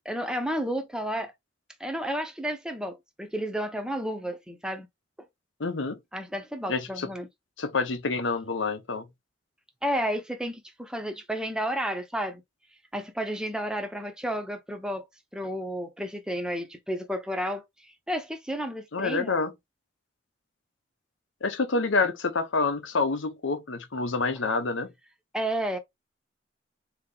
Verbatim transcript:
Eu não- é uma luta lá. Eu, não, eu acho que deve ser boxe, porque eles dão até uma luva, assim, sabe? Uhum. Acho que deve ser E aí, boxe, tipo, você, provavelmente. você pode ir treinando lá, então. É, aí você tem que, tipo, fazer, tipo, agendar horário, sabe? Aí você pode agendar horário pra hot yoga, pro box, pro, pra esse treino aí de peso corporal. Eu esqueci o nome desse Ah, é treino. legal. Acho que eu tô ligado que você tá falando que só usa o corpo, né? Tipo, não usa mais nada, né? É,